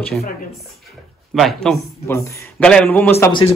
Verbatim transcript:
Vai, então, pronto. Galera, não vou mostrar pra vocês